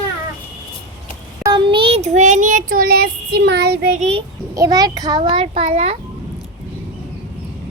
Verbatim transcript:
আমি ধুয়ে নিয়ে চলে এসেছি মালবেরি, এবার খাওয়ার পালা।